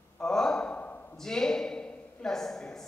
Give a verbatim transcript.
और J plus plus.